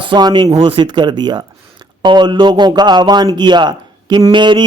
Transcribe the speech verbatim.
स्वामी घोषित कर दिया और लोगों का आह्वान किया कि मेरी